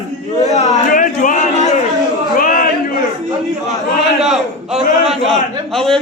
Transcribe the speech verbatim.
Juan, Juan, Juan, Juan, Juan,